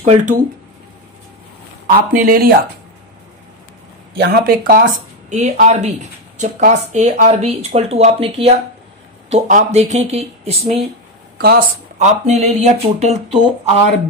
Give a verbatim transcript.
equal to आपने ले लिया यहां पे कास ए आर बी, जब कास A R B equal to आपने किया तो आप देखें कि इसमें कास आपने ले लिया टोटल, तो आर